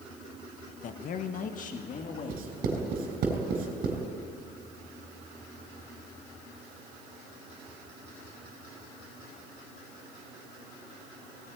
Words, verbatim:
That very night, she ran away.